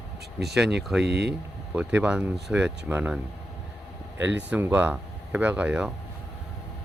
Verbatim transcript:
미션이 거의 뭐 대반소였지만은 앨리슨과 협약하여